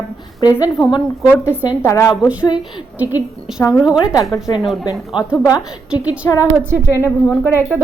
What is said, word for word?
present ভ্রমণ করতেছেন তারা অবশ্যই টিকিট সংগ্রহ করে তারপর ট্রেনে উঠবেন, অথবা টিকিট ছাড়া হচ্ছে ট্রেনে ভ্রমণ করে একটা